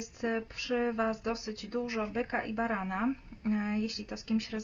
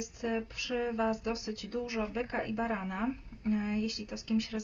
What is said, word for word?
jest przy Was dosyć dużo byka i barana. Jeśli to z kimś